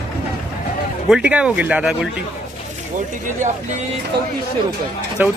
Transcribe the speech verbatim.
गोल्टी काय भाव गेली दादा? गोल्टी गोल्टी गेली आपली चौतीसशे रुपये. चौ